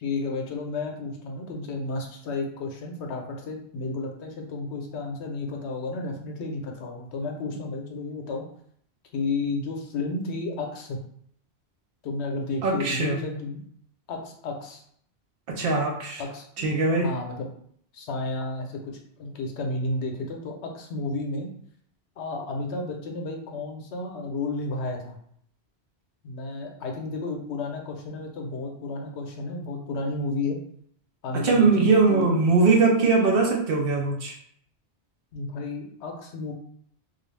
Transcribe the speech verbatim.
ठीक है भाई, चलो मैं पूछता हूँ तुमसे मस्ट स्ट्राइक क्वेश्चन फटाफट से। मेरे को लगता है शायद तुमको इसका आंसर नहीं पता होगा ना, डेफिनेटली नहीं पता होगा, तो मैं पूछता हूँ भाई। चलो ये बताओ कि जो फिल्म थी अक्स, तुमने अगर देखी होगी अक्ष। तो शायद तुम अक्स अक्स अच्छा अक्ष। अक्स, ठीक है भाई। हाँ मतलब साया ऐसे कुछ करके इसका मीनिंग देखे तो तो अक्स मूवी में आ, अमिताभ बच्चन ने भाई कौन सा रोल निभाया था। मैं आई थिंक, देखो पुराना क्वेश्चन है तो बहुत पुराना क्वेश्चन है, बहुत पुरानी मूवी है। अच्छा, अमिताभ बच्चन ये ने जो मूवी कब की आप बता सकते हो क्या कुछ? भाई अक्स